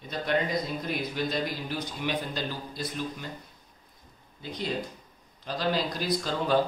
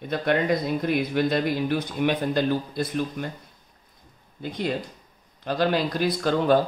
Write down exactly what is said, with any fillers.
if the current is increase will there be induced EMF in the loop, इस loop में देखिए अगर मैं इंक्रीज करूँगा